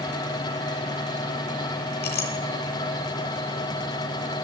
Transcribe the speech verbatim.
(no speech)